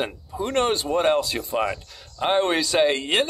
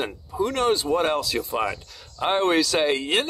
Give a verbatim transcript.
and who knows what else you'll find. I always say, you